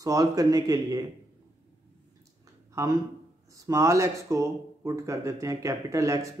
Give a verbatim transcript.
solve करने के लिए हम स्मॉल एक्स को पुट कर देते हैं कैपिटल एक्स